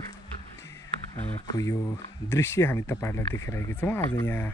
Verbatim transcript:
को यो दृश्य हामी तपाईहरुलाई देखाइरहेका छौं। आज यहाँ